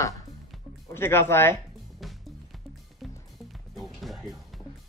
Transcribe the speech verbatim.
起きてください。起きないよ。